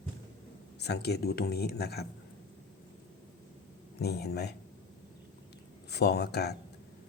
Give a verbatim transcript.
สังเกตดูตรงนี้นะครับนี่เห็นไหมฟองอากาศ